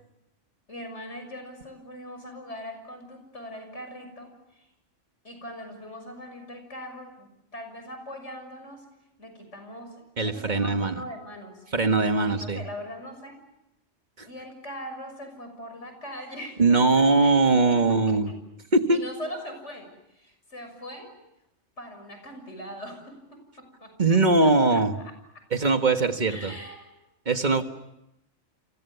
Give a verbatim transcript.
mi hermana y yo nos fuimos a jugar al conductor, al carrito, y cuando nos fuimos a salir del carro, tal vez apoyándonos, le quitamos El un freno de solo freno mano. de manos. Freno de mano, No sé, sí. la verdad no sé. Y el carro se fue por la calle. No. Y no solo se fue, se fue para un acantilado. No. Esto no puede ser cierto. Eso no.